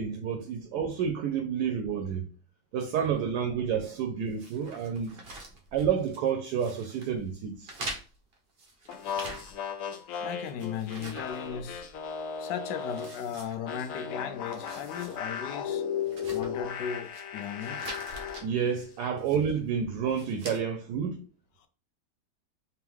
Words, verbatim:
it, but it's also incredibly rewarding. The sound of the language are so beautiful, and I love the culture associated with it. I can imagine Italian is such a rom- uh, romantic language. Have you always wanted to learn it? Yes, I've always been drawn to Italian food.